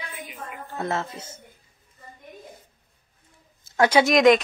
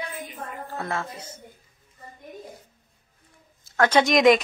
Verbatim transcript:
अल्लाह हाफिज। अच्छा जी ये देख